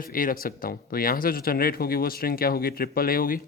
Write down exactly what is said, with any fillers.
ए रख सकता हूँ। तो यहाँ से जो जनरेट होगी वो स्ट्रिंग क्या होगी, ट्रिपल ए होगी।